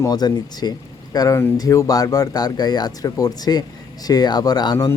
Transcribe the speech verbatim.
মজা নিচ্ছে, কারণ ঢেউ বারবার তার গায়ে আছড়ে পড়ছে। সে আবার আনন্দ